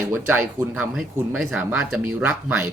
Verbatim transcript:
หัวใจคุณทำให้คุณไม่สามารถจะมีรักใหม่